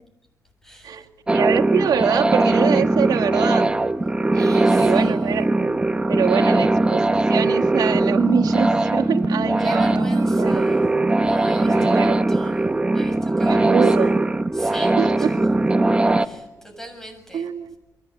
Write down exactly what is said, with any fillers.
Y habrá sido verdad, porque nada de eso era verdad. Pero bueno, no era. Pero bueno, la exposición esa de la humillación. Ay, ¡qué vergüenza! He visto un montón. He visto que... Sí. Totalmente.